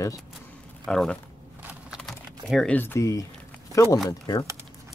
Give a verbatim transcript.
is. I don't know. Here is the filament here.